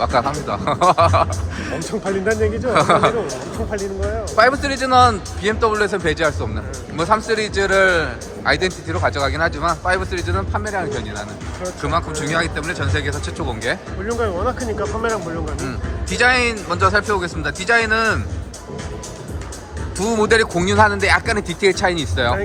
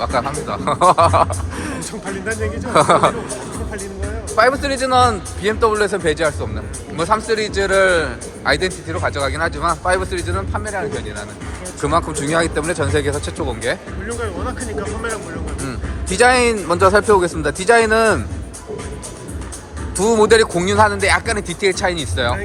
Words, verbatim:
아까 합니다. 엄청 팔린다는 얘기죠? 엄청 팔리는 거예요. 오 시리즈는 비엠더블유에서 배제할 수 없는, 뭐 삼 시리즈를 아이덴티티로 가져가긴 하지만 오 시리즈는 판매량이 견인하는, 그렇죠. 그만큼 중요하기 때문에 전 세계에서 최초 공개. 볼륨감이 워낙 크니까 판매량 볼륨감이. 음. 디자인 먼저 살펴보겠습니다. 디자인은 두 모델이 공유하는데 약간의 디테일 차이는 있어요.